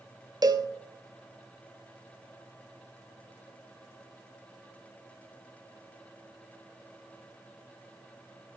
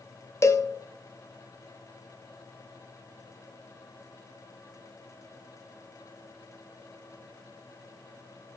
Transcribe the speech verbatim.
(no speech)